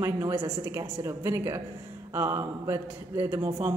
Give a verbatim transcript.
might know as acetic acid or vinegar, um, but the, the more formal